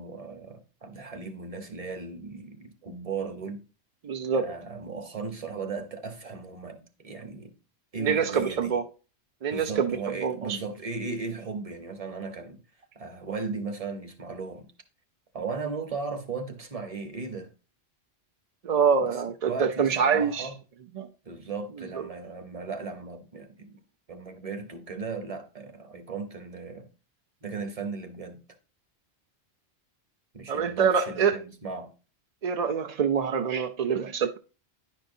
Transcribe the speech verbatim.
وعبد الحليم والناس اللي هي الكبارة دول. بالظبط. آه، مؤخرا الصراحة بدأت أفهم هما يعني إيه ليه الناس كانت الهوية دي. بتحبهم ليه الناس كانت بالظبط، هو إيه بتحبهم اصلا. بالظبط إيه إيه إيه الحب يعني. مثلا أنا كان آه والدي مثلا يسمع لهم، أو أنا أموت أعرف هو أنت بتسمع إيه إيه ده. اه بس يعني انت انت أنت دلوقتي مش عايش. الصراحة بالظبط، بالظبط. لما لما لا لما يعني لما كبرت وكده، لا آه، أيقنت إن ده كان الفن اللي بجد، مش طب انت ايه الدبش رأ- اللي إحنا ايه بنسمعه. إيه رأيك في المهرجانات واللي بيحصل؟